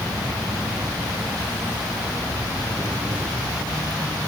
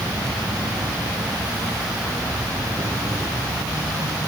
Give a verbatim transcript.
(no speech)